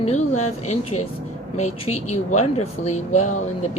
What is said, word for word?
New love interest may treat you wonderfully well in the